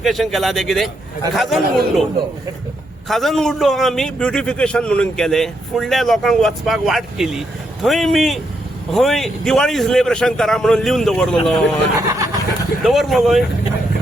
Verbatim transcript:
Beautification केला ते कितें खाजन गुंडो खाजन गुंडो आमी ब्युटिफिकेशन म्हणून केले. फुडल्या लोकांक वचपाक वाट केली. थंय मी हय दिवाळी सेलिब्रेशन करा म्हणून लिहून दवरलेलो दवरलो